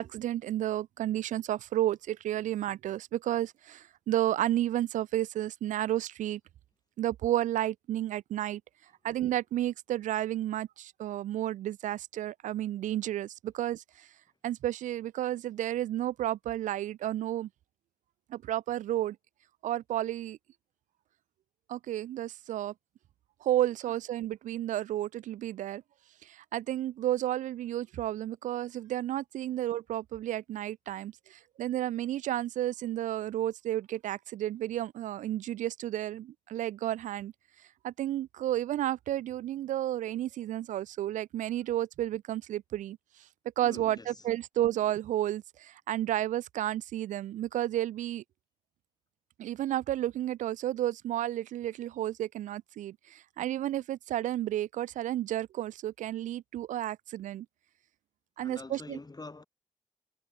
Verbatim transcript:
accident in the conditions of roads, it really matters because the uneven surfaces, narrow street, the poor lighting at night, I think that makes the driving much uh, more disaster, I mean dangerous, because and especially because if there is no proper light or no a proper road or poly okay this uh, holes also in between the road, it will be there. I think those all will be huge problem because if they are not seeing the road properly at night times, then there are many chances in the roads they would get accident, very um, uh, injurious to their leg or hand. I think uh, even after during the rainy seasons also, like many roads will become slippery because Mm, water yes. fills those all holes and drivers can't see them because they'll be even after looking at also those small little little holes they cannot see it, and even if it's sudden break or sudden jerk also can lead to a accident, and And also especially improper